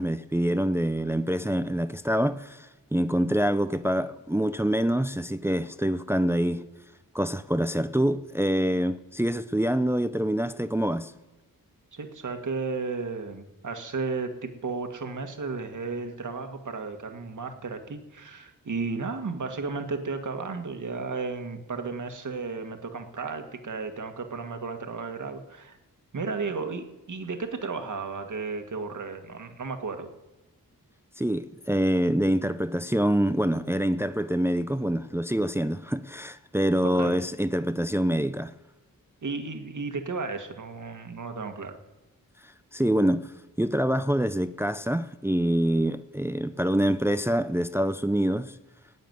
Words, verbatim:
me despidieron de la empresa en la que estaba y encontré algo que paga mucho menos, así que estoy buscando ahí cosas por hacer. ¿Tú eh, sigues estudiando? ¿Ya terminaste? ¿Cómo vas? Sí, tú sabes que hace tipo ocho meses dejé el trabajo para dedicarme a un máster aquí y nada, básicamente estoy acabando, ya en un par de meses me tocan prácticas y tengo que ponerme con el trabajo de grado. Mira, Diego, ¿y, y de qué tú trabajabas que, que borré? No, no me acuerdo. Sí, eh, de interpretación, bueno, era intérprete médico, bueno, lo sigo siendo, Ok. pero es interpretación médica. ¿Y, y, y de qué va eso? No, no lo tengo claro. Sí, bueno, yo trabajo desde casa y eh, para una empresa de Estados Unidos